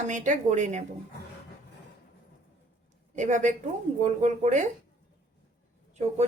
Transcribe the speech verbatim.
আমি এটা গড়ে নেব। এভাবে একটু গোল গোল করে চৌকো